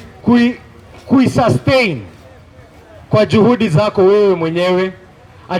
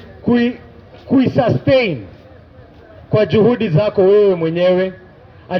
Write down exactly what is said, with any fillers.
kui, kui sustain kwa juhudi zako wewe mwenyewe.